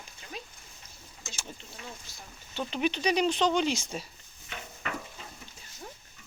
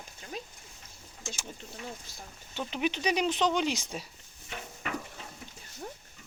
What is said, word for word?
Тримай. Де ж ми туди ногу поставити? То тобі туди не мусово лізти.